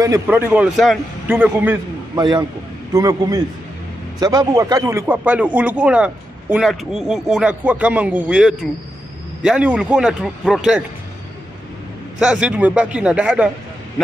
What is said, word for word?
Ni prodigal son, tumekumiss mayanko, tumekumiss. Sababu wakati ulikuwa pale ulikuwa una unakuwa una, una kama nguvu yetu. Yaani ulikuwa una protect. Sasa sisi tumebaki na dada